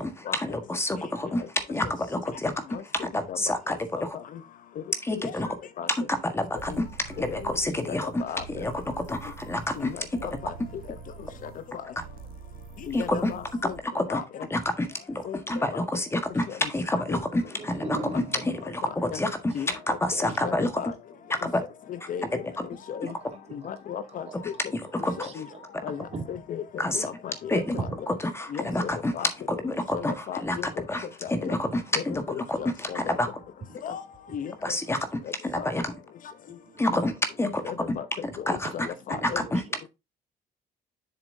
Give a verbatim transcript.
Loco Soko, Yakaba Loco Yaka, and Saka de Bodo. He get a look at Kabala Bakan, Lebeco Sikidi, Yokoto, Lakan, Equal Kabakota, Lakan, by Locos Yakan, he covered Loco, and the Bacon, he will look about Yakan, Kabasa Kabaloko, Yakaba, Casa, Becoto, and the Bacan, Kokoto, Lakataba, in the Bacon, in the Kokoto, and the Bacon. Pas yakan, apa yakan? Yakon, yakon, yakon, kakak, kakak.